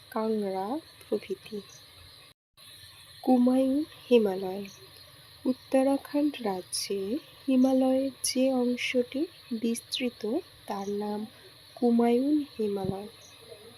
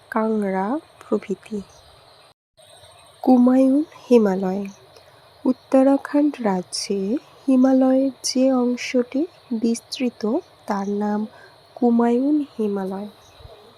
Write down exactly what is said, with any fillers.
কাংড়া প্রভৃতি। কুমায়ুন হিমালয়। উত্তরাখণ্ড রাজ্যে হিমালয়ের যে অংশটি বিস্তৃত তার নাম কুমায়ুন হিমালয়।